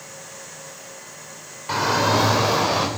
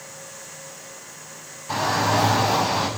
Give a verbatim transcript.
(no speech)